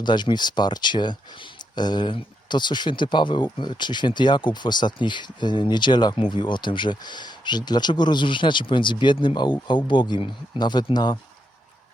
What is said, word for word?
dać mi wsparcie. To, co święty Paweł czy święty Jakub w ostatnich niedzielach mówił o tym, że, że dlaczego rozróżniacie pomiędzy biednym a ubogim, nawet na